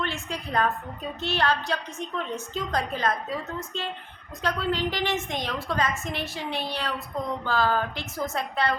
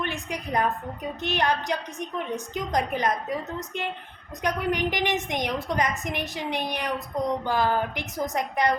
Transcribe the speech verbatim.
इसके ख़िलाफ़ हूँ, क्योंकि आप जब किसी को रेस्क्यू करके लाते हो तो उसके उसका कोई मेंटेनेंस नहीं है, उसको वैक्सीनेशन नहीं है, उसको टिक्स हो सकता है,